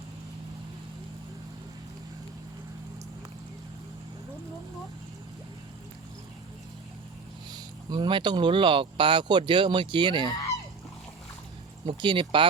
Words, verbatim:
มันไม่ต้องลุ้นหรอกปลาโคตรเยอะเมื่อกี้เนี่ยเมื่อกี้นี่ปลา